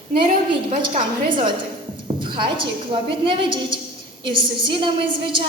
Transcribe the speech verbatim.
Не робіть батькам гризоти, в хаті клопіт не ведіть, із сусідами, звичайно,